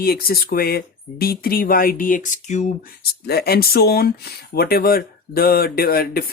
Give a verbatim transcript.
dx square, d three y dx cube, and so on, whatever the uh, different